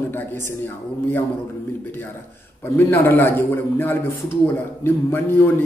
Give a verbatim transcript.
da ke senia o mi amaro min betiara ba min na la je wala mi albe futu wala ni maniyo ni